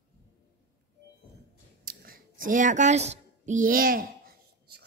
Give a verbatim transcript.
Saya akan yeah.